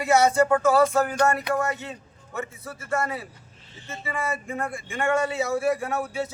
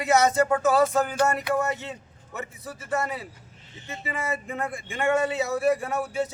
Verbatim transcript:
ಆಸೆ ಪಟ್ಟು ಅಸಂವಿಧಾನಿಕವಾಗಿ ವರ್ತಿಸುತ್ತಿದ್ದಾನೆ. ಇತ್ತೀಚಿನ ದಿನ ದಿನಗಳಲ್ಲಿ ಯಾವುದೇ ಘನ ಉದ್ದೇಶ